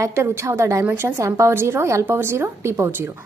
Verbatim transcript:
Factor which have the dimensions m power zero, l power zero, t power zero.